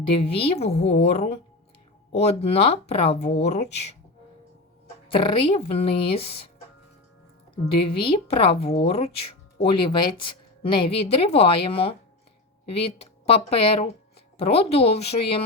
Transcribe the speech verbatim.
дві вгору, одна праворуч, три вниз, дві праворуч, олівець не відриваємо від паперу, продовжуємо.